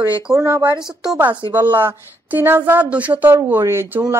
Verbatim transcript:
করে corona virus তো বাসি বললা তিন হাজার দুশো তোর ওরে জুন